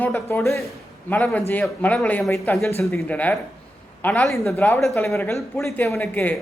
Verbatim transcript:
நோட்டத்தோடு மலர் வஞ்சிய மலர் வளையம் வைத்து அஞ்சல் செலுத்துகின்றனர். ஆனால் இந்த திராவிட தலைவர்கள் பூலித்தேவனுக்கு